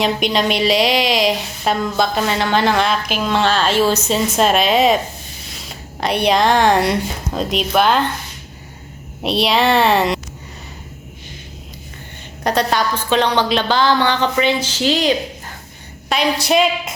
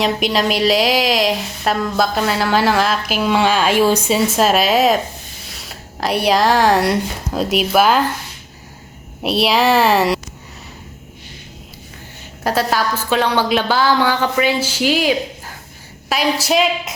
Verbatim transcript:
Yung pinamili. Tambak na naman ang aking mga ayusin sa rep. Ayan. O, diba? Ayan. Katatapos ko lang maglaba, mga ka-friendship. Time check!